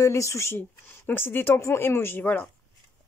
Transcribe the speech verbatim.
les sushis. Donc c'est des tampons emoji, voilà.